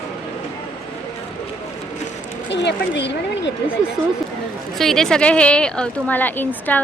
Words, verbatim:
आपण रीलमध्ये पण घेतली. सो इथे सगळे हे तुम्हाला इन्स्टा